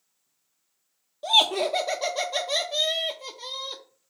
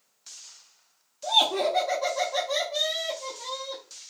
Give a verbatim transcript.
(no speech)